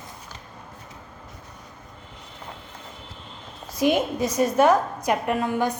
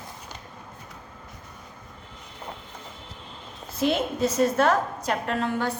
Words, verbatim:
See, this is the chapter number